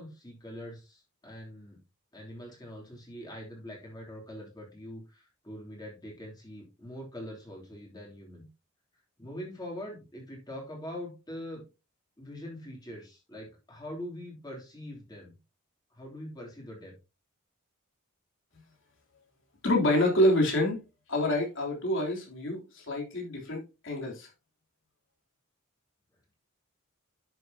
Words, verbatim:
see colors, and animals can also see either black and white or colors, but you told me that they can see more colors also than human. Moving forward, if we talk about uh, vision features, like how do we perceive them? How do we perceive the depth? Through binocular vision, our, eye, our two eyes view slightly different angles.